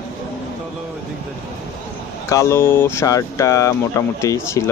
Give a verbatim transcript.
কালো শার্টটা মোটামুটি ছিল।